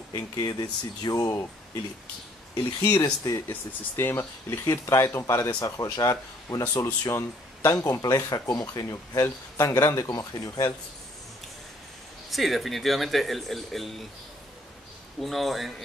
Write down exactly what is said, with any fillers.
en que decidió elegir este, este sistema, elegir Triton para desarrollar una solución tan compleja como Genius Health, tan grande como Genius Health? Sí, definitivamente el, el, el uno en,